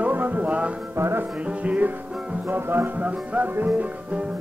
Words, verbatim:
Toma no ar para sentir, só basta saber.